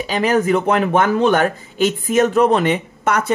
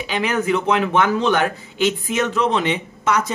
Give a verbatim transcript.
M L zero point one molar HCL দ্রবণে পাঁচ